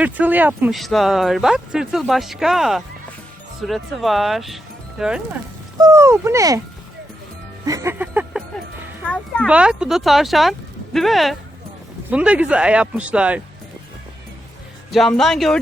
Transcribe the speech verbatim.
Tırtıl yapmışlar. Bak tırtıl başka. Suratı var. Gördün mü? Oo, bu ne? Bak bu da tavşan. Değil mi? Bunu da güzel yapmışlar. Camdan gördüm.